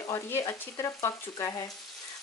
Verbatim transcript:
और ये अच्छी तरह पक चुका है।